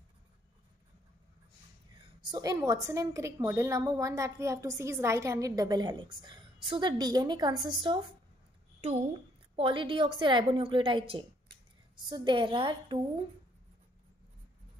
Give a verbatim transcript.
So in Watson and Crick model number one that we have to see is right-handed double helix. So the D N A consists of two polydeoxyribonucleotide chain. So there are two